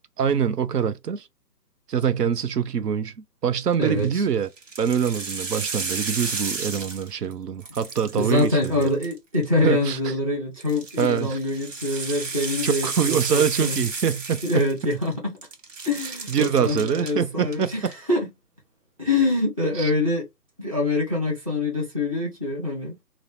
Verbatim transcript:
Aynen o karakter. Zaten kendisi çok iyi bir oyuncu. Baştan beri biliyor Evet. ya. Ben öyle anladım ya. Baştan beri biliyordu bu elemanların şey olduğunu. Hatta dalga Zaten geçiyor. orada İ- İtalyan dizilerine çok iyi He. dalga geçiyor. Rap Çok komik. O sahne çok iyi. Evet ya. Bir daha söyle. efsane bir şey. Ve öyle bir Amerikan aksanıyla söylüyor ki hani